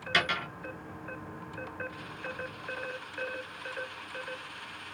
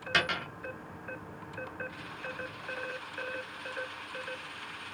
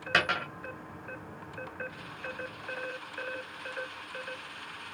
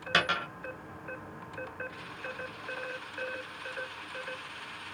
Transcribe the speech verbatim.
(no speech)